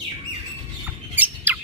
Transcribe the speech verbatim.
(no speech)